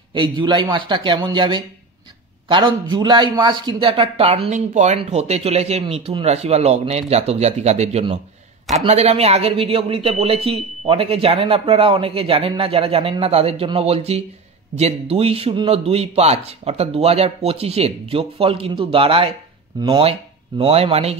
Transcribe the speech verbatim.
এই জুলাই মাসটা কেমন যাবে, কারণ জুলাই মাস কিন্তু একটা টার্নিং পয়েন্ট হতে চলেছে মিথুন রাশি বা লগ্নের জাতক জাতিকাদের জন্য। আপনাদের আমি আগের ভিডিওগুলিতে বলেছি, অনেকে জানেন আপনারা, অনেকে জানেন না, যারা জানেন না তাদের জন্য বলছি যে দুই শূন্য দুই পাঁচ অর্থাৎ দু হাজার পঁচিশের যোগফল কিন্তু দাঁড়ায় নয়। নয় মানে